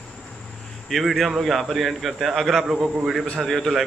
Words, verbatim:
ये वीडियो हम लोग यहाँ पर ही एंड करते हैं। अगर आप लोगों को वीडियो पसंद आई हो तो लाइक